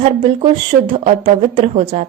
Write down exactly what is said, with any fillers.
घर बिल्कुल शुद्ध और पवित्र हो जाता है।